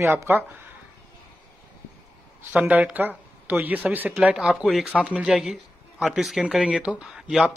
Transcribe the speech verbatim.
आपका Sun Direct का, तो ये सभी सेटेलाइट आपको एक साथ मिल जाएगी। आरपी स्कैन करेंगे तो ये आप